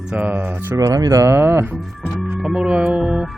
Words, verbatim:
자, 출발합니다. 밥 먹으러 가요.